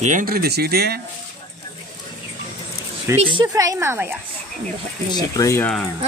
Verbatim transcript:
ఏంటిది Sweety? Fish fry మావయ్య. Fish ఫ్రైయా?